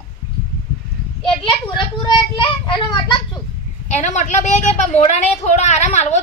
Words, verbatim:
એટલે પૂરેપૂરો એટલે એનો મતલબ શું? એનો મતલબ એ કે મોઢાને થોડો આરામ આલવો